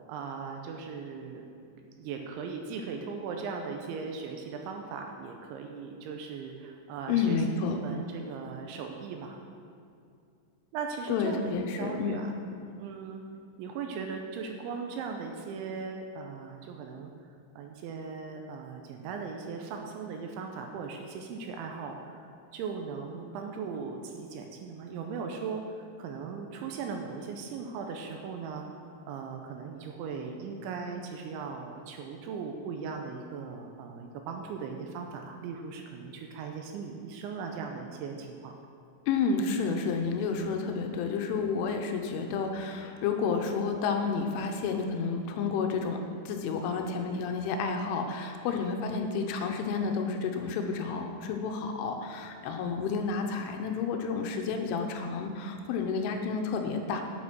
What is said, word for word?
呃，就是也可以既可以通过这样的一些学习的方法，也可以就是，呃，学嗯，没习一错。门这个手艺嘛。那其实这对，特别是嗯，你会觉得就是光这样的一些，呃，就可能，呃，一些，呃，简单的一些放松的一些方法，或者是一些兴趣爱好，就能帮助自己减轻的吗？有没有说可能出现了某一些信号的时候呢，呃，可能你就会应该其实要求助不一样的一个呃，一个帮助的一些方法，例如是可能去看一些心理医生啊，这样的一些情况。嗯，是的是的，您这个说得特别对。就是我也是觉得，如果说当你发现你可能通过这种自己我刚刚前面提到那些爱好，或者你会发现你自己长时间的都是这种睡不着、睡不好，然后无精打采，那如果这种时间比较长，或者你这个压力真的特别大